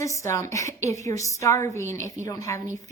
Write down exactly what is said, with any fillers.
system if you're starving, if you don't have any